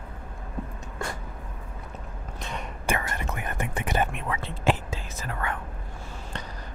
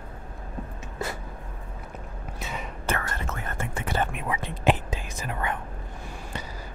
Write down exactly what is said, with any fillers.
Theoretically, I think they could have me working eight days in a row.